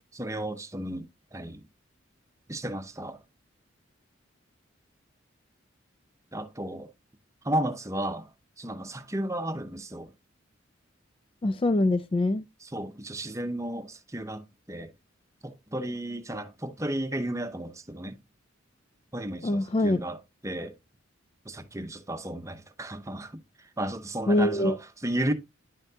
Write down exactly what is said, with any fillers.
それをちょっと見たりしてました。であと、浜松は、そのなんか砂丘があるんですよ。あ、そうなんですね。そう、一応自然の砂丘があって、鳥取じゃなく、鳥取が有名だと思うんですけどね。ここにもあ、一応砂はい。丘があって、砂丘でちょっと遊んだりとか、まあちょっとそんな感じの、ちょえっとゆる